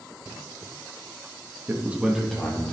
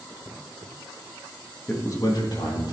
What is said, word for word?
It was winter time.